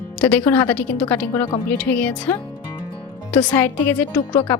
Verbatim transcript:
তো দেখুন হাতাটি কিন্তু কাটিং করা কমপ্লিট হয়ে গিয়েছে। তো সাইড থেকে যে টুকরো কাপড়